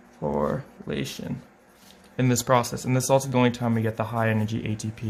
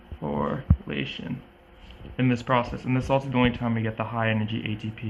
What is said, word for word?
phosphorylation in this process. And this is also the only time we get the high energy A T P.